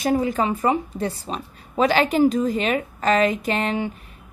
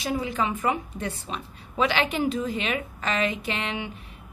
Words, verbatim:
will come from this one. What I can do here, I can